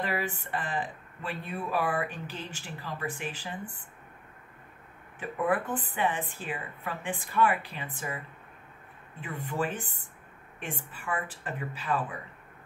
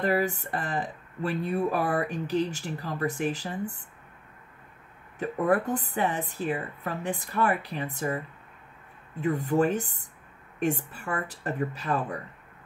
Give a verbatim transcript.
Others, uh, when you are engaged in conversations, the Oracle says here from this card, Cancer, your voice is part of your power.